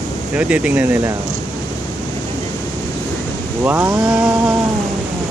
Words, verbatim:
So, titingnan nila. Wow!